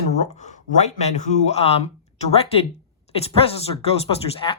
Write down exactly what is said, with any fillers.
Reitman, who um, directed its predecessor, Ghostbusters